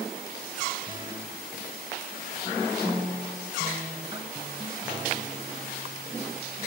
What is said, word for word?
(no speech)